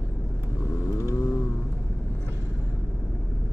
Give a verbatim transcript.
(no speech)